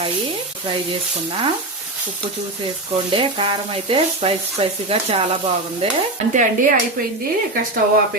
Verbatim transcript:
అవి ఫ్రై చేసుకున్నా. ఉప్పు చూసి వేసుకోండి. కారం అయితే స్పైసీ స్పైసీగా చాలా బాగుంది. అంతే అండి, అయిపోయింది. ఇక స్టవ్ ఆపే